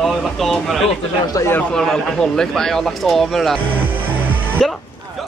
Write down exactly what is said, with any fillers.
Jag har lagt av med det. Det låter som att jag erfaren alkoholik. Nej, jag har lagt av med det där. Tjena! Ja.